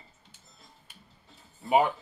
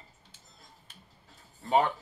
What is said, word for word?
Mark